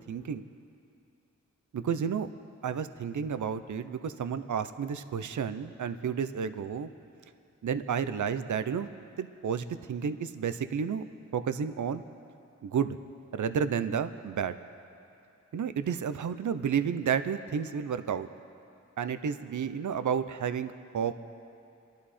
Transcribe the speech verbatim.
thinking because you know I was thinking about it because someone asked me this question and few days ago. Then I realized that you know that positive thinking is basically you know focusing on good rather than the bad. You know it is about you know believing that uh, things will work out, and it is be you know about having hope